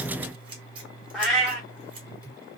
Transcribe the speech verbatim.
(no speech)